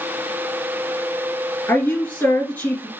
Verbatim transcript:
Are you, sir, the chief